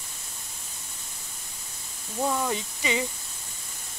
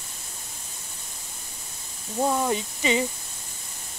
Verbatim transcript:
와, 이게